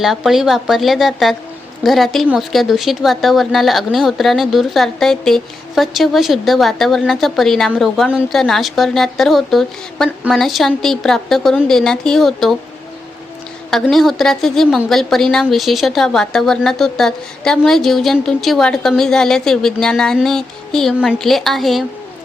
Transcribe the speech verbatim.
पळी वापरल्या जातात. घरातील मोजक्या दूषित वातावरणाला अग्निहोत्राने दूर सारता येते. स्वच्छ व शुद्ध वातावरणाचा परिणाम रोगाणूंचा नाश करण्यात तर होतोच, पण मनशांती प्राप्त करून देण्यातही होतो. अग्निहोत्राचे जे मंगल परिणाम विशेषतः वातावरणात होतात, त्यामुळे जीवजंतूंची वाढ कमी झाल्याचे विज्ञानानेही म्हटले आहे.